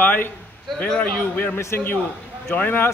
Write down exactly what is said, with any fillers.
Hi, where are you? We are missing you. Join us.